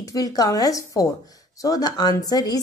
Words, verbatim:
it will come as four. So the answer is